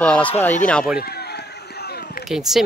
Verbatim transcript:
La squadra di Napoli che insieme